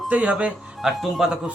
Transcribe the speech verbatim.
করতেই হবে। আর টুম্পা তো খুব